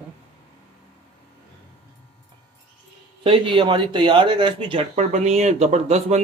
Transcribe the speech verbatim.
सही जी, हमारी तैयार है रेसिपी, झटपट बनी है, जबरदस्त बनी।